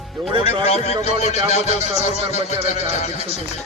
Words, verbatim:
एवढे प्रॉफिट कमवले त्याबद्दल सर्व कर्मचाऱ्यांचे हार्दिक शुभेच्छा.